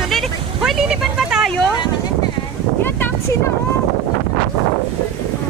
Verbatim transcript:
Hoy, lilipan ba tayo? Yan, taxi na oh.